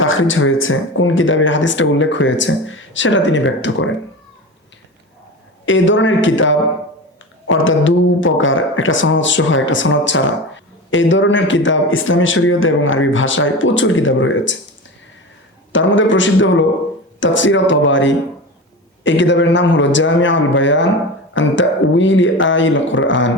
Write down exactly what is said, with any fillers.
তাখরিজ হয়েছে, কোন কিতাবে হাদিসটা উল্লেখ হয়েছে সেটা তিনি ব্যক্ত করেন। এই ধরনের কিতাব অর্থাৎ দু প্রকার, একটা সনদ সহ একটা সনদ ছাড়া, এই ধরনের কিতাব ইসলামী শরীয়তে এবং আরবি ভাষায় প্রচুর কিতাব রয়েছে। তার মধ্যে প্রসিদ্ধ হলো তাফসির আত-তাবারি। এই কিতাবের নাম হলো জামিউল বায়ান আন তা'উইলি আয়াতিল কুরআন।